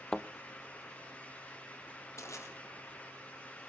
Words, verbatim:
(no speech)